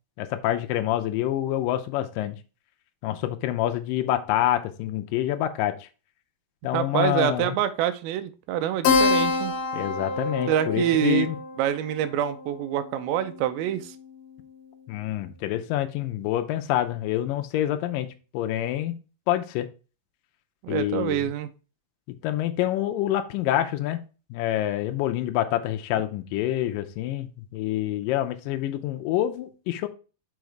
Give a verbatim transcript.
Essa parte cremosa ali eu, eu gosto bastante. É uma sopa cremosa de batata, assim, com queijo e abacate. Dá Rapaz, é até uma... abacate nele. Caramba, é diferente, hein? Exatamente. Será por que, isso que vai me lembrar um pouco o guacamole, talvez? Hum, interessante, hein? Boa pensada. Eu não sei exatamente, porém, pode ser. É, E, talvez, hein? e também tem o, o lapingachos, né? É, é bolinho de batata recheado com queijo, assim. E geralmente é servido com ovo e chocolate.